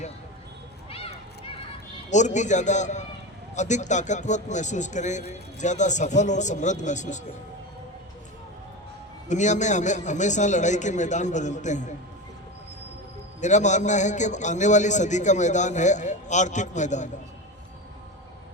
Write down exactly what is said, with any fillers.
और भी ज़्यादा अधिक ताकतवर महसूस करे, ज़्यादा सफल और समृद्ध महसूस करे। दुनिया में हमें हमेशा लड़ाई के मैदान बदलते हैं। मेरा मानना है कि आने वाली सदी का मैदान है आर्थिक मैदान।